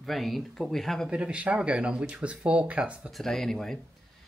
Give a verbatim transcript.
rain, but we have a bit of a shower going on, which was forecast for today anyway.